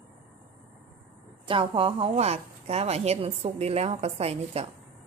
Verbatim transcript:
เจ้าพอเขาว่าการว่าเฮ็ดมันสุกดีแล้วเขาก็ใส่นี่เจ้า